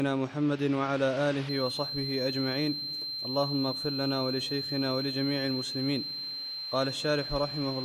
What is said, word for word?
محمد وعلى آله وصحبه أجمعين. اللهم اغفر لنا ولشيخنا ولجميع المسلمين. قال الشارح رحمه الله